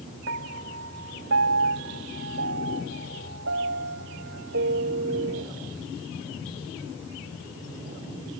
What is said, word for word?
(no speech)